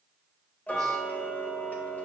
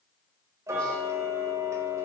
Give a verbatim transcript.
(no speech)